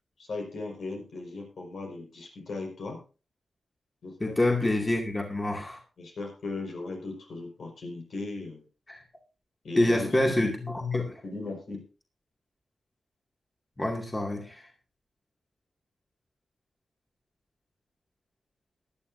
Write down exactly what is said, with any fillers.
Ça a été un réel plaisir pour moi de discuter avec toi. C'était un plaisir également. J'espère que j'aurai d'autres opportunités. euh, Et Et j'espère surtout que... je te dis merci. Bonne soirée.